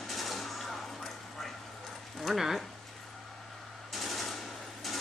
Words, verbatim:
Or not.